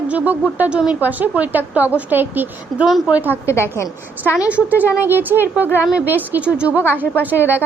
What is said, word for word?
যুবক ভুট্টা জমির পাশে পরিত্যক্ত অবস্থায় একটি ড্রোন পড়ে থাকতে দেখেন। স্থানীয় সূত্রে জানা গিয়েছে, এরপর গ্রামে বেশ কিছু যুবক আশেপাশের এলাকা